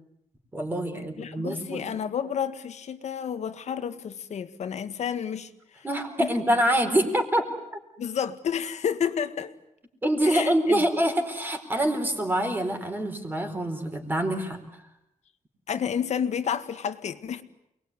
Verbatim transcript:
والله يعني بيحملوا بصي انا ببرد في الشتاء وبتحر في الصيف، فانا انسان مش انسان عادي. بالظبط. انت انت انت انا اللي مش طبيعيه، لا انا اللي مش طبيعيه خالص بجد، عندك حق. انا انسان بيتعب في الحالتين.